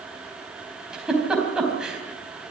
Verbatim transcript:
(no speech)